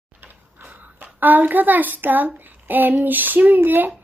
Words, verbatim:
Arkadaşlar şimdi